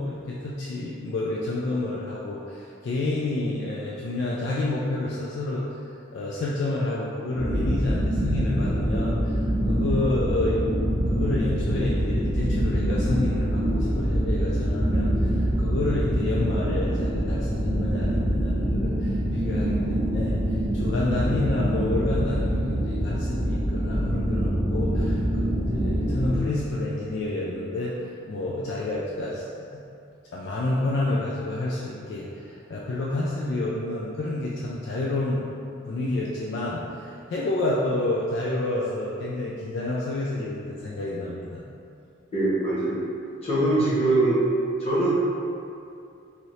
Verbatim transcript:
이렇게 터치 뭐 이렇게 점검을 하고 개인이 에, 중요한 자기 목표를 스스로 어, 설정을 하고 그거를 매니저한테 승인을 받으면 그거 어, 그거를 연초에 이제 제출을 해가 승인을 받고 서로 협의회가 전환하면 그거를 이제 연말에 자기가 달성했느냐 안 했느냐는 걸 비교하기 때문에 주간 단위나 뭐 월간 단위가 굉장히 간섭이 있거나 그런 건 없고 그 이제 저는 프린시플 엔지니어였는데 뭐 자기가 참 많은 권한을 가지고 할 수 있게 별로 간섭이 없는 그런 게 참 자유로운 분위기였지만 해고가 또 자유로워서 굉장히 긴장감 속에서 일했던 생각이 납니다. 예, 맞아요. 저도 지금 저는